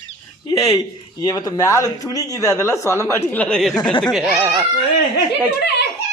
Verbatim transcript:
ஏய் இவன் மேல துணிக்குது அதெல்லாம் சொல்ல மாட்டீங்களா எடுக்கிறதுக்கு